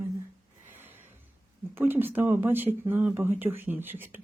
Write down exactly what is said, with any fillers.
Потім стала бачити на багатьох інших